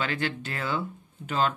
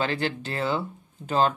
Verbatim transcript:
পারি যে del dot